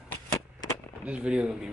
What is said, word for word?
This video is gonna be